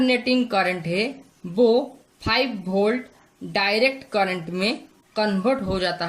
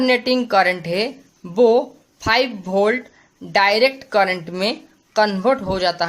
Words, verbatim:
Alternating current है वो five volt direct current में कन्वर्ट हो जाता है।